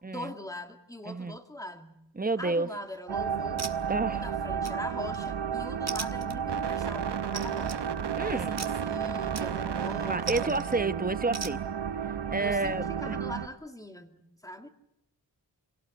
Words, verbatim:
Dois Hum. do lado e o outro do Uhum. outro lado. Meu A do Deus. lado era louvor, o da Ah. frente era rocha e o do lado era um canto que eles estavam tocando Hum. A-C/D-C, Tá, esse eu Evandrox. aceito, esse eu aceito. Eu sempre Eh ficava do lado da cozinha, sabe?